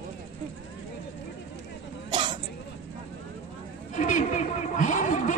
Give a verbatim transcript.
City.